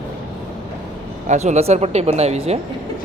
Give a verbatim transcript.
આ શું લસરપટ્ટી બનાવી છે?